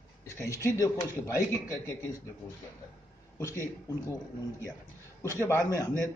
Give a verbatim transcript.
इसका हिस्ट्री देखो, उसके भाई के केस देखो, उसके अंदर उसके उनको उन किया। उसके बाद में हमने